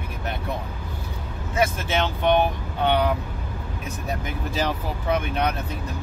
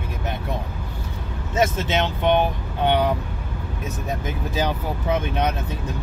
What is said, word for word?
get it back on. That's the downfall. Um, is it that big of a downfall? Probably not. I think the